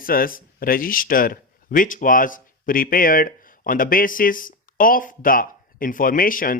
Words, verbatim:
census register, which was prepared on the basis of the information